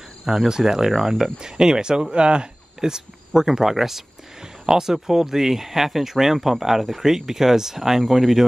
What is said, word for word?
Um, you'll see that later on. But anyway, so uh, it's work in progress. Also pulled the half inch ram pump out of the creek because I'm going to be doing